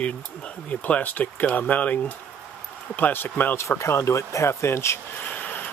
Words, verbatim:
The plastic uh, mounting, plastic mounts for conduit, half inch.